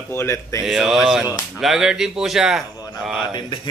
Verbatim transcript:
po ulit. Thank you so much po. Vlogger din po siya. Napakatindi.